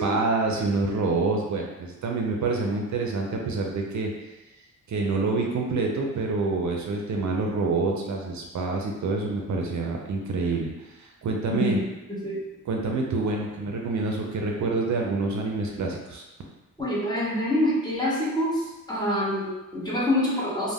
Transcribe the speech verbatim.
espadas y unos robots. Bueno, eso también me pareció muy interesante a pesar de que, que no lo vi completo, pero eso del tema de los robots, las espadas y todo eso me parecía increíble. Cuéntame, Sí, sí, sí. cuéntame tú, bueno, ¿qué me recomiendas o qué recuerdas de algunos animes clásicos? Uy, pues de animes clásicos, am, yo me fui mucho por los